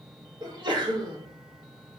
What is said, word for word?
(no speech)